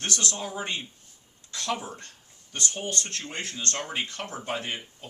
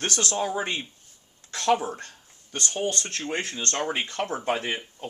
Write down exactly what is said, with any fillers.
This is already covered. This whole situation is already covered by the